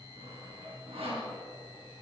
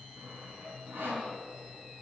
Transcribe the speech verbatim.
(no speech)